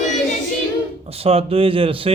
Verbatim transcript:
صاد দুই হাজার